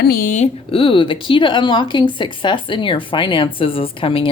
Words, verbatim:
money. Ooh, the key to unlocking success in your finances is coming in.